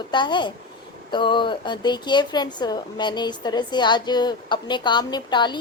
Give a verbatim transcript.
होता है। तो देखिए फ्रेंड्स, मैंने इस तरह से आज अपने काम निपटा लिए।